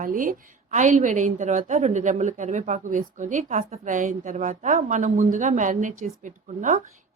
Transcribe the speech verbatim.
oil వేడైన తర్వాత రెండు రెమ్మలు కరివేపాకు వేసుకొని కాస్త ఫ్రై అయిన తర్వాత మనం ముందుగా మ్యారినేట్ చేసి పెట్టుకున్న